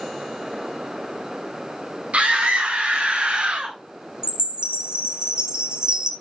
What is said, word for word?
(no speech)